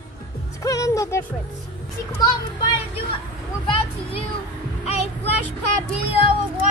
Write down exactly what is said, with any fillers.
It's kind of the difference. See, come on, we're about to do, we're about to do a flash pad video of what